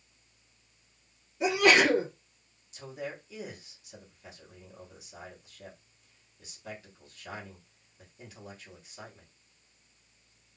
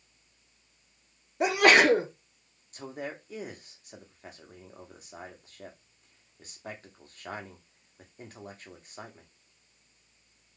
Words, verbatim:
So there is, said the professor, leaning over the side of the ship, his spectacles shining with intellectual excitement.